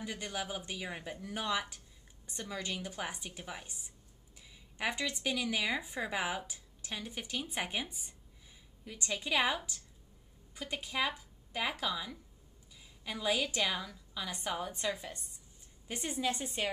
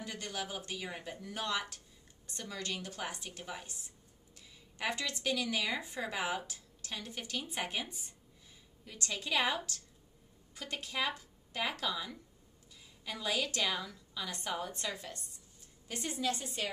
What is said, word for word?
under the level of the urine, but not submerging the plastic device. After it's been in there for about ten to fifteen seconds, you would take it out, put the cap back on, and lay it down on a solid surface. This is necessary